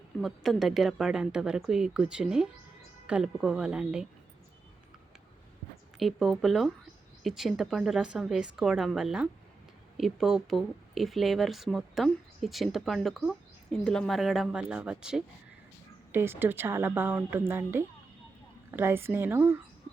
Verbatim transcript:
మొత్తం దగ్గర పడేంత వరకు ఈ గుజ్జుని కలుపుకోవాలండి. ఈ పోపులో ఈ చింతపండు రసం వేసుకోవడం వల్ల ఈ పోపు ఈ ఫ్లేవర్స్ మొత్తం ఈ చింతపండుకు ఇందులో మరగడం వల్ల వచ్చి టేస్ట్ చాలా బాగుంటుందండి. రైస్ నేను